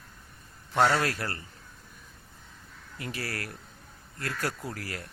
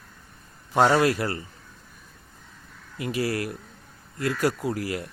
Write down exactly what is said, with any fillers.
பறவைகள் இங்கே இருக்கக்கூடிய